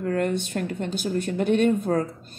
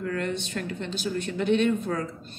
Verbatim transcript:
Whereas trying to find the solution, but it didn't work.